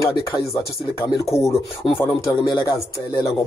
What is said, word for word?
ngabe Kaizer Chiefs ligameli khulu umfana omdala kumele akazicelela ngoba